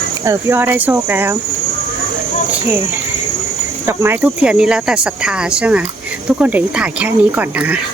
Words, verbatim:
เออพี่อ้อได้โชคแล้วโอเคดอกไม้ทูบเทียนนี้แล้วแต่ศรัทธาใช่ไหมทุกคนเดี๋ยวถ่ายแค่นี้ก่อนนะ